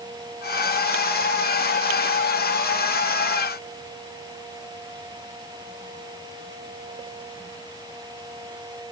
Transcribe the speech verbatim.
(no speech)